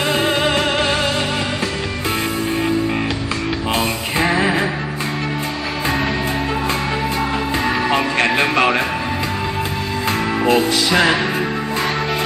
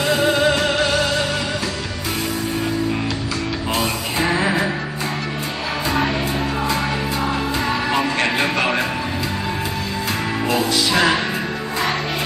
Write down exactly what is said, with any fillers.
เอาแค่เอาแขนเริ่มเบาแล้วอกฉัน